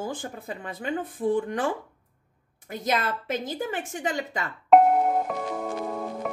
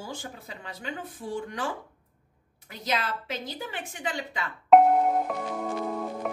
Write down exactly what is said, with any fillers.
σε προθερμασμένο φούρνο για πενήντα με εξήντα λεπτά.